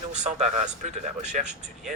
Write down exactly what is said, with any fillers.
On s'embarrasse peu de la recherche du lien